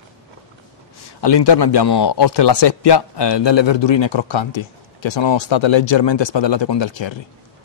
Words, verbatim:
All'interno abbiamo, oltre alla seppia, eh, delle verdurine croccanti, che sono state leggermente spadellate con del curry.